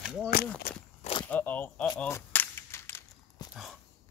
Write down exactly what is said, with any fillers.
One. Uh-oh, uh-oh.